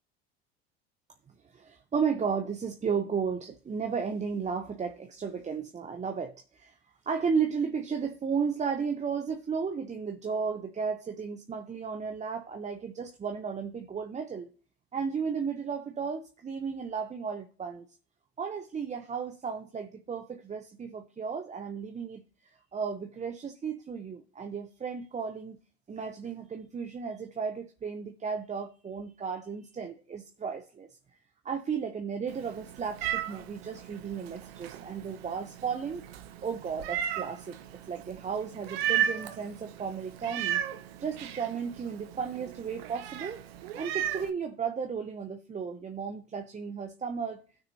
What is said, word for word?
Oh my god, this is pure gold. Never ending laugh attack extravaganza. I love it. I can literally picture the phone sliding across the floor, hitting the dog, the cat sitting smugly on your lap like it just won an Olympic gold medal, and you in the middle of it all, screaming and laughing all at once. Honestly, your house sounds like the perfect recipe for chaos, and I'm leaving it uh, vicariously through you and your friend calling, imagining her confusion as they try to explain the cat dog phone cards instant is priceless. I feel like a narrator of a slapstick movie just reading your messages and the vase falling. Oh god, that's classic. It's like the house has a built in sense of comedic timing just to torment you in the funniest way possible. I'm picturing your brother rolling on the floor, your mom clutching her stomach,